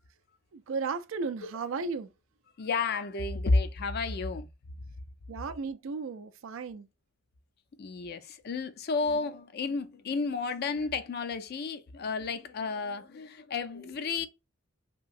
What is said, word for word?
Good afternoon. How are you? Yeah, I'm doing great. How are you? Yeah, me too. Fine. Yes. L- So in in modern technology, uh, like uh, every